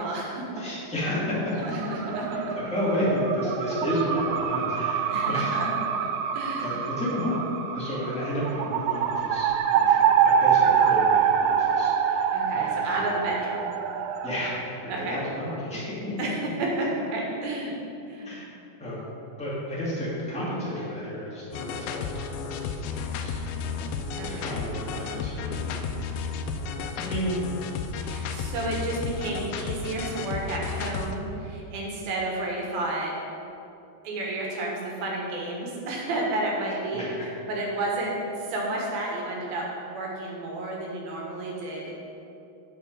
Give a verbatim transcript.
D'accord, ouais, bah, bah, c'est c'est génial, heu, bah, heu, côté moi, so and I don't know what what this metro at best, I never really know what this, Okay, so uh, out of the metro. yeah, but Okay. that's complicated. Right. Um, but I guess to compensate for that, here I just learned French, and I Okay. found that I mean, So it just became easier to work at home instead of where you thought your your terms, the fun and games that it might be, yeah, but it wasn't so much that you ended up working more than you normally did